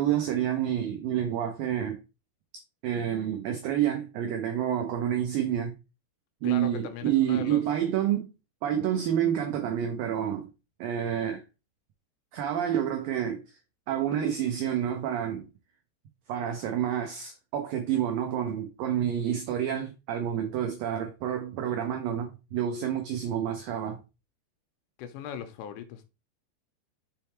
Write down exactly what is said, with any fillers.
duda sería mi, mi lenguaje eh, estrella, el que tengo con una insignia. Claro que Y, también es uno de y, y los... Python, Python sí me encanta también, pero eh, Java yo creo que hago una distinción, ¿no? Para, para ser más objetivo, ¿no? Con, con mi historial al momento de estar pro- programando, ¿no? Yo usé muchísimo más Java. que es uno de los favoritos.